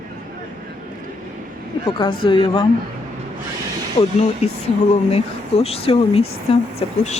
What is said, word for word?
І показую вам одну із головних площ цього місця. Це площа